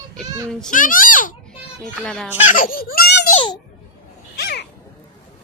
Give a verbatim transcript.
ఇటు నుంచి ఇట్లా రావాలి.